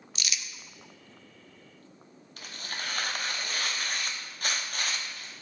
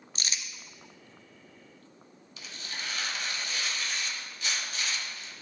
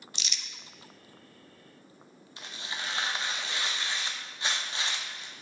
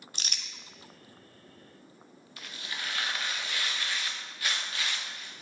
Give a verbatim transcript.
(no speech)